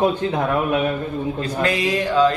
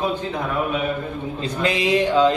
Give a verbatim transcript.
कौन सी धाराओं लगा कर उनको इसमें ये